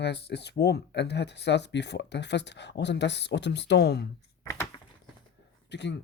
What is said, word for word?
as it's warm and had started before the first autumn dust, autumn storm. Speaking